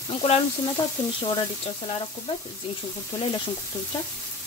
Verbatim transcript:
እንቁላሉን ስመታው ትንሽ ወረድ ጨው ስላረኩበት እዚህ ሽንኩርቱ ላይ ለሽንኩርቱ ብቻ